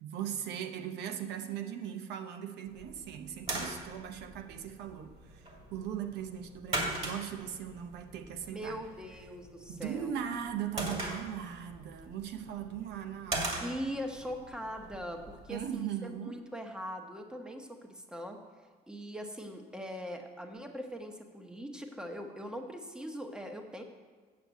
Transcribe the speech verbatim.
Você, ele veio assim pra cima de mim, falando e fez bem assim. Ele se encostou, baixou a cabeça e falou: o Lula é presidente do Brasil, goste você ou não, vai ter que aceitar. Meu Deus do céu. Do nada, eu tava bolada, não tinha falado um A na aula. Ia chocada, porque assim, uhum. isso é muito errado. Eu também sou cristã. E assim, é, a minha preferência política, eu, eu não preciso, é, eu tenho